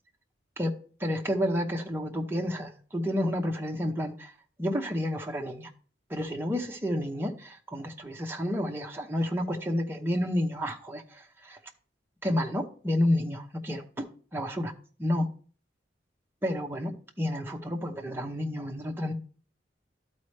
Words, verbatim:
Que, pero es que es verdad que eso es lo que tú piensas. Tú tienes una preferencia en plan, yo prefería que fuera niña, pero si no hubiese sido niña, con que estuviese sano me valía. O sea, no es una cuestión de que viene un niño, ah, joder, qué mal, ¿no? Viene un niño, no quiero, a la basura. No. Pero bueno, y en el futuro pues vendrá un niño, vendrá otra